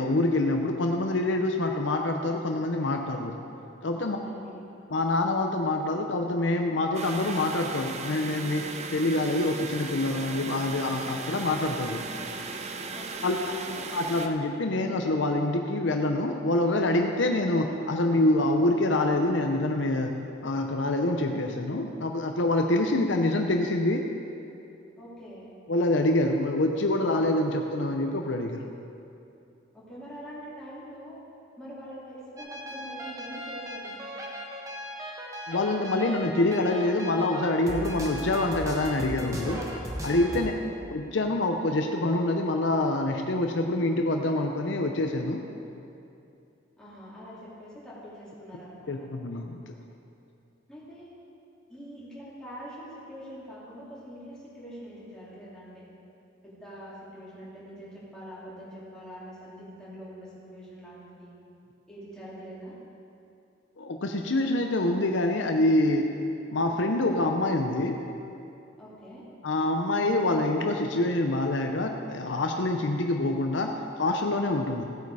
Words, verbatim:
ఊరికి వెళ్ళినప్పుడు కొంతమంది రిలేటివ్స్ మాతో మాట్లాడతారు, కొంతమంది మాట్లాడరు. కాకపోతే మా నాన్న వాళ్ళతో మాట్లాడరు, కాకపోతే మేము మాతో అందరూ మాట్లాడతారు. నేను నేను మీ పెళ్ళి కాలేదు, ఒక చిన్న పిల్లలు అది అక్కడ మాట్లాడతారు. అట్లా అని చెప్పి నేను అసలు వాళ్ళ ఇంటికి వెళ్ళను. వాళ్ళు ఒకవేళ అడిగితే నేను అసలు మీరు ఆ ఊరికే రాలేదు, నేను అందుకని మీ అక్కడ రాలేదు అని చెప్పేసాను. కాకపోతే అట్లా వాళ్ళకి తెలిసింది, కానీ నిజం తెలిసింది. ఓకే. వాళ్ళు అది అడిగారు. మరి వచ్చి కూడా రాలేదని చెప్తున్నావు అని చెప్పి అప్పుడు అడిగారు. ఓకే. మరి అలాంటి టైంలో మరి వాళ్ళకి తెలిసిపోయినప్పుడు మరి మీరేం చేశారు? వాళ్ళు మళ్ళీ నన్ను తిరిగి అడగలేదు. మళ్ళా ఒకసారి అడిగినప్పుడు మొన్న వచ్చావంట కదా అని అడిగారు వాళ్ళు. అడిగితే నేను వచ్చాను, మాకు జస్ట్ పని ఉన్నది. మళ్ళా నెక్స్ట్ టైం వచ్చినప్పుడు మీ ఇంటికి వద్దాం అనుకుని వచ్చేసాను. ఆహా! అలా చెప్పేసి తప్పించేసుకున్నారనమాట. చేసుకుంటున్నాను అంతే. అయితే ఈ ఇట్లా క్యాజువల్ సిట్యుయేషన్ కాకుండా ఒక సీరియస్ సిట్యుయేషన్ ఏది జరగలేదా? అంటే పెద్ద సిట్యుయేషన్ అంటే నిజం చెప్పాలా? అబద్ధం చెప్పాలా? అన్న సందిగ్ధంలో ఉన్న సిట్యుయేషన్ లాంటిది ఏది జరగలేదా? ఒక సిట్యుయేషన్ అయితే ఉంది గానీ, అది మా ఫ్రెండ్ ఒక అమ్మాయి ఉంది. ఓకే. ఆ అమ్మాయి వాళ్ళ ఇంట్లో సిట్యుయేషన్ బాలేక హాస్టల్ నుంచి ఇంటికి పోకుండా హాస్టల్‌లోనే ఉంటున్నది.